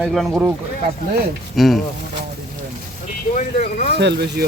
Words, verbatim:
এগুলো গরু কাটলে সেল বেশি